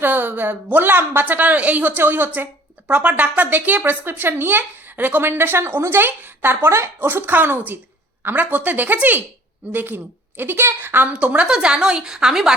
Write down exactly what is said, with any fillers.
বললাম বাচ্চাটার এই হচ্ছে ওই হচ্ছে, প্রপার ডাক্তার দেখিয়ে প্রেসক্রিপশন নিয়ে রেকমেন্ডেশন অনুযায়ী তারপরে ওষুধ খাওয়ানো উচিত। আমরা করতে দেখেছি? দেখিনি। এদিকে তোমরা তো জানোই আমি